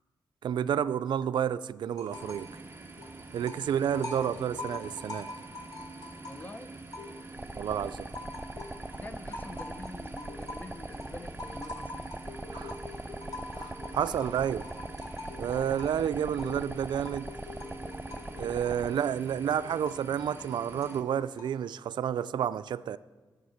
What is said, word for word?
كان بيدرب اورلاندو بايرتس الجنوب الافريقي اللي كسب الاهلي في دوري ابطال السنه السنه دي. والله والله العظيم. حصل ايوه. آه الاهلي جاب المدرب ده جامد. آه لا لا- لعب حاجه وسبعين ماتش مع اورلاندو بايرتس دي، مش خسران غير سبع ماتشات تقريبا.